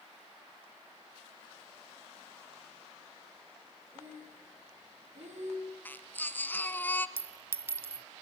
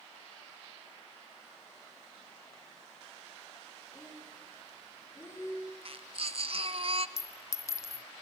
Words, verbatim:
(no speech)